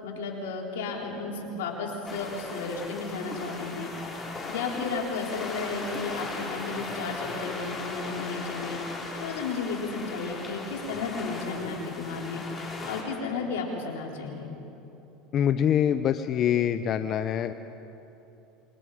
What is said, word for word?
मतलब क्या वापस सूरज में जाना चाहते हैं, या फिर आपको ऐसा लगता है कि आप मुझे भी समझाइए कि किस तरह का नेचर है आपके दिमाग में और किस तरह की आपको सलाह चाहिए? मुझे बस ये जानना है